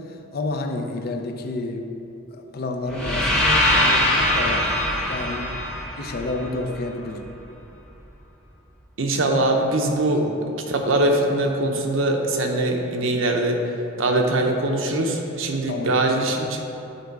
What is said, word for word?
Ama hani ilerideki planlarım arasında yani inşallah bunu da okuyabilirim. İnşallah biz bu kitaplar ve filmler konusunda seninle yine ileride daha detaylı konuşuruz. Şimdi bir Tamam. acil işim çıktı.